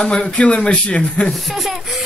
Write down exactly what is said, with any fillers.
I'm a killing machine.